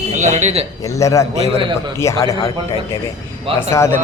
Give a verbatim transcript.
ಎಲ್ಲರ ದೇವರ ಭಕ್ತಿಯ ಹಾಡು ಹಾಡ್ತಾ ಇದ್ದೇವೆ. ಪ್ರಸಾದ